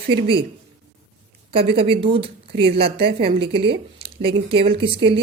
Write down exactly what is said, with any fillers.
फिर भी कभी कभी दूध खरीद लाता है फैमिली के लिए, लेकिन केवल किसके लिए?